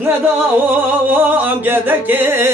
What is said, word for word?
Ne dağım gedeki